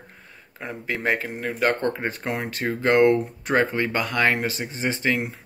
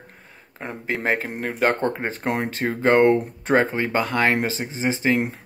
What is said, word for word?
Going to be making a new ductwork that's going to go directly behind this existing